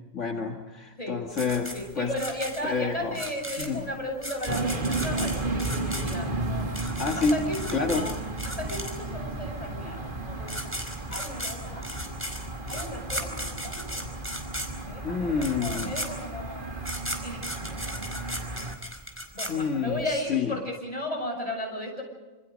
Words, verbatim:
Bueno, Sí, entonces, sí. Y bueno, pues, y acá, y te acá dejo. te, te dejo una pregunta para reflexionar para finalizar, ¿no? Ah, ¿Hasta qué sí, claro. punto, hasta qué punto son ustedes ancianos? ¿No? Hay una, hay una cosa, ¿no? Mm, Bueno, me mm, voy a ir porque sí. si no vamos a estar hablando de esto